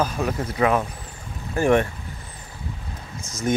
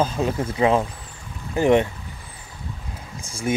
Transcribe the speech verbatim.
Oh, look at the drone. Anyway, this is Lee.